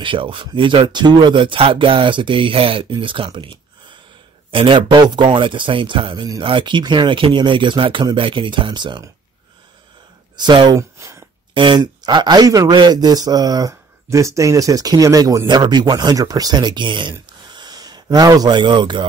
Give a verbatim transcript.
shelf. These are two of the top guys that they had in this company. And they're both gone at the same time. And I keep hearing that Kenny Omega is not coming back anytime soon. So, and I, I even read this, uh, this thing that says Kenny Omega will never be one hundred percent again. And I was like, oh God.